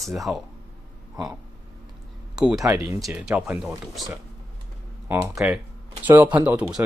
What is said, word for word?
之后，哦，固态凝结叫喷头堵塞 ，OK， 所以说喷头堵塞